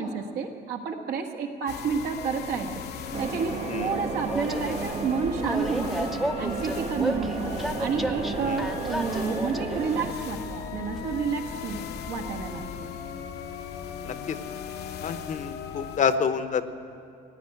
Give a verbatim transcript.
असते. आपण प्रेस एक पाच मिनटं करत राहायचं, त्याच्याने थोडंसं आपल्याला करायचं मन शांत ॲक्टिव्हिटी कमी आणि म्हणजे रिलॅक्स वाटतं आपल्याला, असं रिलॅक्स वाटायला लागतं. नक्कीच खूपदा असं होऊन जातं